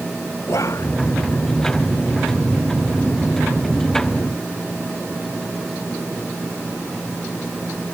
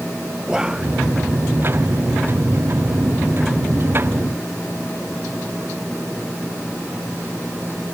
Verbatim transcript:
Wow.